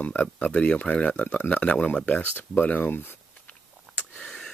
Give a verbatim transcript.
a, a video, probably not, not not one of my best, but um,